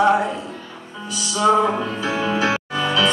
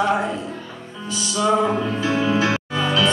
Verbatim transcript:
Some